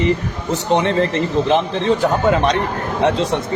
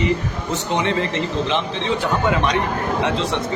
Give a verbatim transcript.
उस कोने में कहीं प्रोग्राम कर रही हो जहां पर हमारी जो संस्कृति